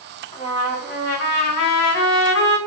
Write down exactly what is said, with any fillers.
(no speech)